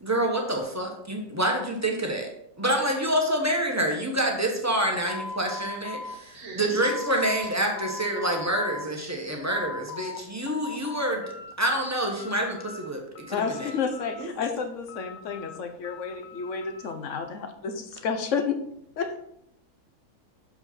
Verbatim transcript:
girl, what the fuck? You why did you think of that? But I'm like, you also married her. You got this far and now you questioning it. The drinks were named after serial like murders and shit and murderers, bitch. You you were I don't know. She might have been pussy whipped. It I was been gonna say I said the same thing. It's like you're waiting. You waited till now to have this discussion.